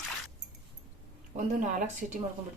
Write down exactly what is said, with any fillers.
ಒಂದು ನಾಲ್ಕು ಸಿಟಿ ಮಾಡ್ಕೊಂಡ್ಬಿಡ್ತೀನಿ.